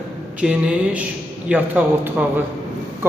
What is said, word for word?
Geniş yataq otağı.